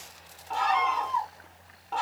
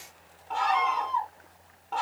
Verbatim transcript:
(no speech)